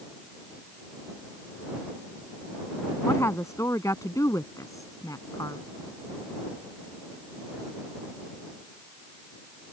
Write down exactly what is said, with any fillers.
What has a story got to do with this? Snapped Carl.